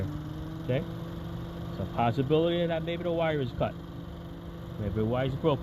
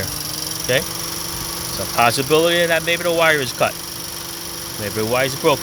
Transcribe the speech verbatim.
Okay? So possibility that maybe the wire is cut. Maybe the wire is broken.